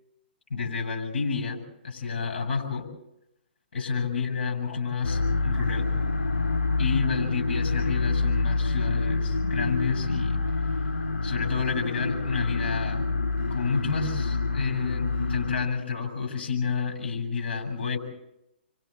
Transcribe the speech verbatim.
Desde Valdivia hacia abajo es una vida mucho más rural y Valdivia hacia arriba son más ciudades grandes y sobre todo la capital, una vida como mucho más eh, centrada en el trabajo de oficina y vida bohemia.